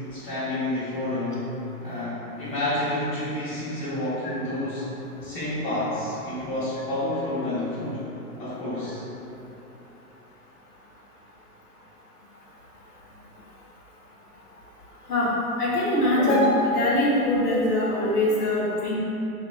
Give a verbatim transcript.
standing in the forum, uh, imagining Julius Caesar walking those same paths. It was powerful on the foot, of course. Huh. I can imagine Italian food is uh, always a twin.